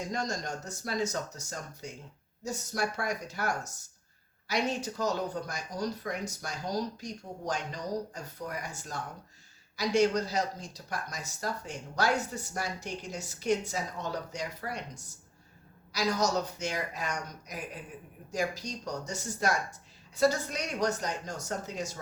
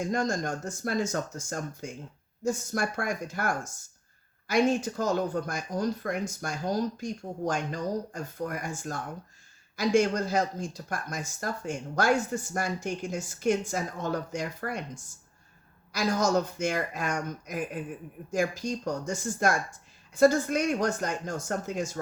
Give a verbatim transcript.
No, no, no, this man is up to something. This is my private house. I need to call over my own friends, my own people who I know for as long, and they will help me to pack my stuff in. Why is this man taking his kids and all of their friends and all of their um uh, uh, their people? This is not. So this lady was like, no, something is wrong.